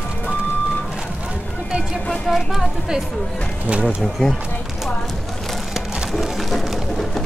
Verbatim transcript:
Tutaj ciepła torba, a tutaj sól. Dobra, dzięki.